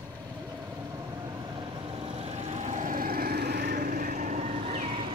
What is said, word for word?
(no speech)